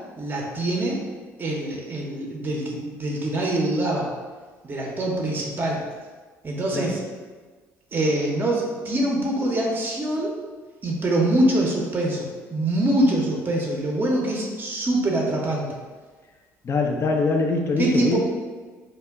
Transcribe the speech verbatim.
la tiene el, el del, del que nadie dudaba, del actor principal. Entonces, eh, no, tiene un poco de acción, y, pero mucho de suspenso, mucho de suspenso, y lo bueno que es súper atrapante. Dale, dale, dale, listo, listo. ¿Qué tipo?